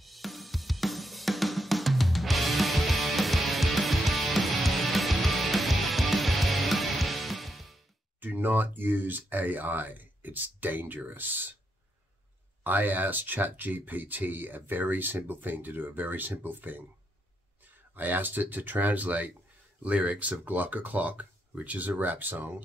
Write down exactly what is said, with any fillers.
Do not use A I. It's dangerous. I asked ChatGPT a very simple thing to do, a very simple thing. I asked it to translate lyrics of Glock-a-Clock, which is a rap song,